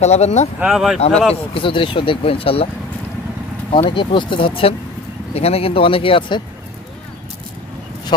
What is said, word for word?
ফেলাবেন না? হ্যাঁ ভাই, আমরা কিছু দৃশ্য দেখবো ইনশাল্লাহ। অনেকেই প্রস্তুত হচ্ছেন, এখানে কিন্তু অনেকেই আছে।